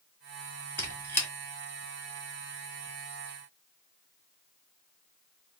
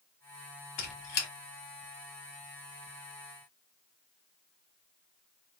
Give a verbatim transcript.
(no speech)